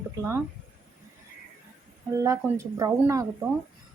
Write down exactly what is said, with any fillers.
போட்டுக்கலாம். நல்லா கொஞ்சம் ப்ரௌன் ஆகட்டும்.